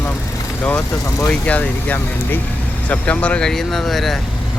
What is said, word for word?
ലോകത്ത് സംഭവിക്കാതെ ഇരിക്കാൻ വേണ്ടി സെപ്റ്റംബർ കഴിയുന്നത് വരെ